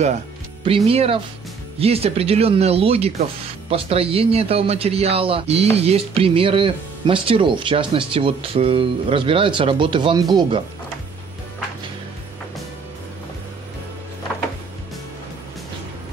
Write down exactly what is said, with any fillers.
примеров, есть определенная логика в построении этого материала и есть примеры мастеров. В частности, вот э, разбираются работы Ван Гога.